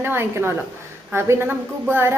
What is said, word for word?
തന്നെ വാങ്ങിക്കണമല്ലോ. അത് പിന്നെ നമുക്ക് ഉപകാരം